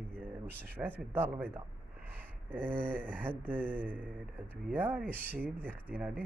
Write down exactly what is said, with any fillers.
المستشفيات بالدار البيضاء. هاد الأدوية للسيد اللي خدينا ليه